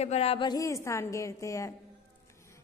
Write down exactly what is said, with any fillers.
के बराबर ही स्थान घेरते हैं।